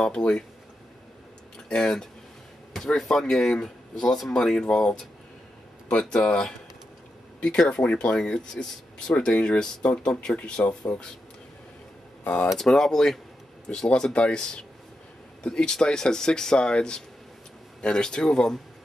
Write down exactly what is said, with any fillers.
Monopoly. And it's a very fun game. There's lots of money involved. But uh, be careful when you're playing. It's it's sort of dangerous. Don't don't trick yourself, folks. Uh, it's Monopoly. There's lots of dice. Each dice has six sides, and there's two of them.